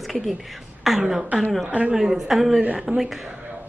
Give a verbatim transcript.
kicking. I don't know, I don't know, I don't know what it is, I don't know that. I'm like,